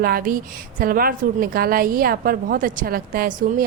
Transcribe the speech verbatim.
गुलाबी सलवार सूट निकाला। ये यहाँ पर बहुत अच्छा लगता है। सुमी